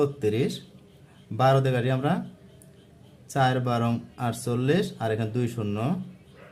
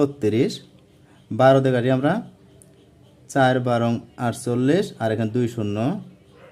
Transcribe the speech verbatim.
ছত্রিশ, বারো দিয়ে কাটি আমরা চার বারং আটচল্লিশ, আর এখানে দুই শূন্য